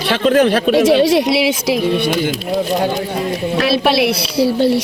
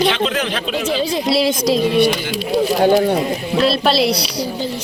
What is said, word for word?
স্বাক্ষর দিলাম স্বাক্ষর এই যে এই যে lipstick nail polish nail polish